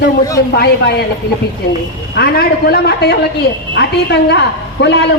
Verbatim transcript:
ముస్లిం బాయి బాయి అని పిలిపించింది. ఆనాడు కుల మతాలకి అతీతంగా కులాలు